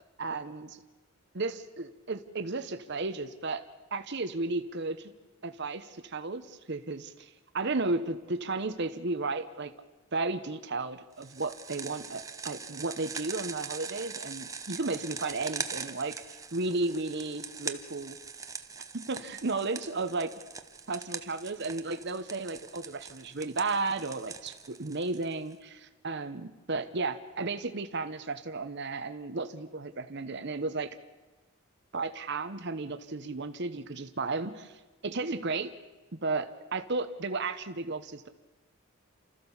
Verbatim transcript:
And this is, existed for ages, but actually is really good advice to travelers, because I don't know, the, the Chinese basically write like very detailed of what they want, like what they do on their holidays, and you can basically find anything, like really, really local knowledge of like personal travelers, and like they will say like, oh, the restaurant is really bad, or like it's amazing. Um, but yeah, I basically found this restaurant on there, and lots of people had recommended it, and it was like by pound how many lobsters you wanted, you could just buy them. It tasted great, but I thought they were actually big lobsters.